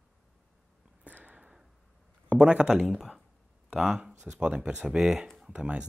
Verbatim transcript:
A boneca tá limpa, tá? Vocês podem perceber, não tem mais